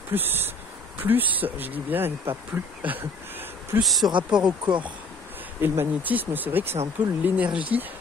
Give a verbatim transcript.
plus, plus, je dis bien et pas plus, plus ce rapport au corps. Et le magnétisme, c'est vrai que c'est un peu l'énergie